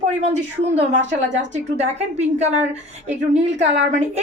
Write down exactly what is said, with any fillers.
পরিমাণ যে সুন্দর মাশাআল্লাহ, জাস্ট একটু দেখেন পিঙ্ক কালার একটু নীল কালার, মানে